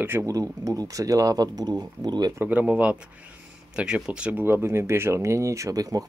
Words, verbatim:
takže budu, budu předělávat, budu, budu je programovat, takže potřebuji, aby mi běžel měnič, abych mohl